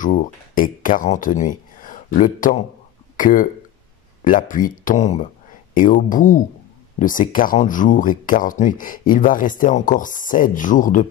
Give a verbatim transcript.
jours et quarante nuits, le temps que la pluie tombe. Et au bout de ces quarante jours et quarante nuits, il va rester encore sept jours de